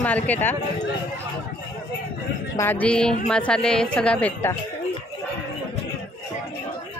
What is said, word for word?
Market हा भाजी मसाले सगळं भेटता।